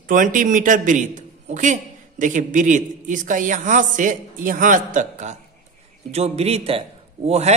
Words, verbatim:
Twenty metre breathe. Okay, देखिए breathe इसका यहाँ से यहाँ तक का जो ब्रीथ है वो है